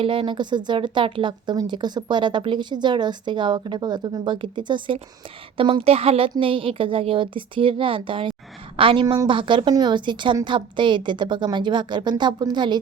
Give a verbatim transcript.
पहिला ना कसं जड ताट लागतं, म्हणजे कसं परत आपली कशी जड असते गावाकडे बघा, तुम्ही बघितलीच असेल. तर मग ते हलत नाही, एका जागेवरती स्थिर राहतं आणि आणि मग भाकर पण व्यवस्थित छान थापता येते. तर बघा माझी भाकर पण थापून झाली.